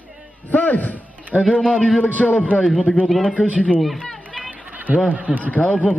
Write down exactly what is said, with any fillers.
Vijf. En Wilma die wil ik zelf geven, want ik wil er wel een kusje voor. Ja, ik hou van